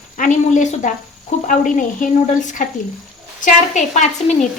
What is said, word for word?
आणि मुलेसुद्धा खूप आवडीने हे नूडल्स खातील. चार ते पाच मिनिट